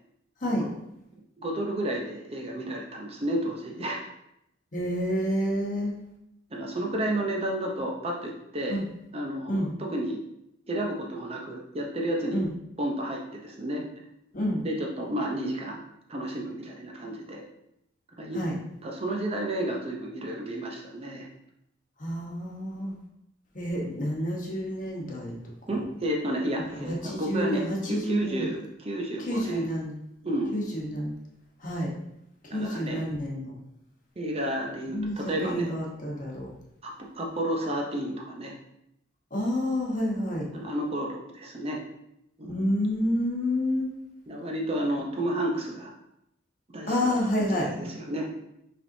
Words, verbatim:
はい。ごドルぐらいで映画見られたんですね、当時。へえ。だからそのくらいの値段だとパッと行って、うん、あの、うん、特に選ぶこともなく、やってるやつにうん、ポンと入ってですね、うん。で、ちょっとまあにじかん楽しむみたいな感じで、だからいだかはい。らその時代の映画は随分いろいろ見ましたね。ああ。え、ななじゅうねんだいとか、んえっとね、いや、えっと、僕ははちじゅうねん、ね、きゅ80 90、年、95 90年、何、うん、きゅうじゅう何、はい。きゅうじゅうだからね、何年の、映画で言うどんなと、例えばね、作品があったんだろう。アポ、アポロじゅうさんとかね、ああ、はいはい。あの頃ですね。ううーん、ん。割とあのトム・ハンクスが大好きだっああ、はた時代でいはい。すよね。